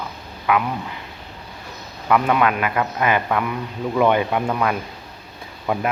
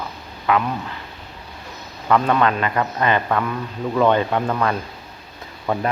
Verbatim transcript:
ปั๊มปั๊มน้ำมันนะครับอ่าปั๊มลูกลอยปั๊มน้ำมัน Honda